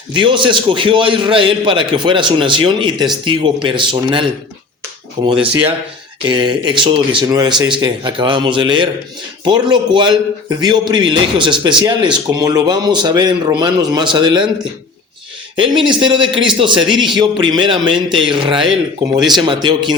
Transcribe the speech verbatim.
Dios escogió a Israel para que fuera su nación y testigo personal, como decía eh, Éxodo diecinueve seis que acabamos de leer, por lo cual dio privilegios especiales, como lo vamos a ver en Romanos más adelante. El ministerio de Cristo se dirigió primeramente a Israel, como dice Mateo quince.